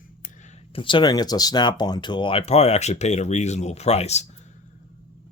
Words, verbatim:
Considering it's a Snap-on tool, I probably actually paid a reasonable price.